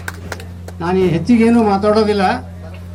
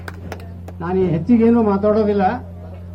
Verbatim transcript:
ನಾನು ಹೆಚ್ಚಿಗೇನು ಮಾತಾಡೋದಿಲ್ಲ.